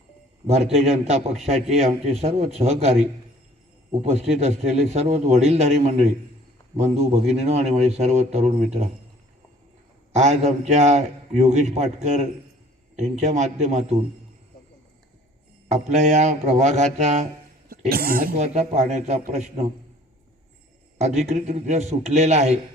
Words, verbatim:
भारतीय जनता पक्षाची आमची सर्व सहकारी, उपस्थित असलेले सर्वच वडीलधारी मंडळी, बंधू भगिनींनो आणि माझे सर्व तरुण मित्र, आज आमच्या योगेश पाटकर यांच्या माध्यमातून आपल्या या प्रभागाचा एक महत्त्वाचा पाण्याचा प्रश्न अधिकृतरित्या सुटलेला आहे।